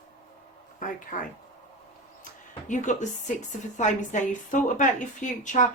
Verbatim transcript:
Okay. You've got the Six of Thrones now. You've thought about your future.